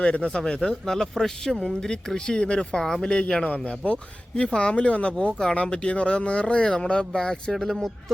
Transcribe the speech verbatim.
വരുന്ന സമയത്ത് നല്ല ഫ്രഷ് മുന്തിരി കൃഷി ചെയ്യുന്നൊരു ഫാമിലേക്കാണ് വന്നത്. അപ്പോൾ ഈ ഫാമിൽ വന്നപ്പോൾ കാണാൻ പറ്റിയെന്ന് പറയുന്നത് നിറയെ നമ്മുടെ ബാക്ക് സൈഡിൽ മൊത്തം